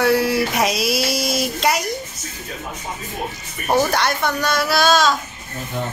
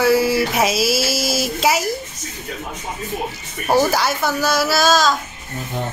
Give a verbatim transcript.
脆皮雞，好大份量啊！我睇下。